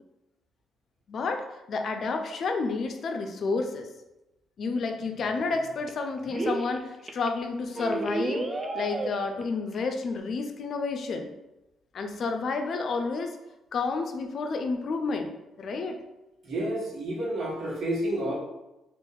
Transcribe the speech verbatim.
But the adoption needs the resources. You like you cannot expect something someone struggling to survive, like uh, to invest in risk innovation, and survival always comes before the improvement, right? Yes, even after facing all